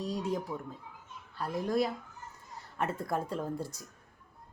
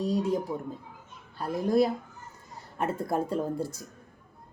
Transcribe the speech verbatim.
நீடிய பொறுமை. ஹல்லேலூயா. அடுத்த காலத்தில் வந்துருச்சு.